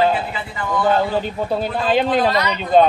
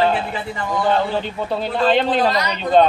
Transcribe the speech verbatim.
Ganti-ganti nama orang. Udah, udah dipotongin ayam nih nama gue juga.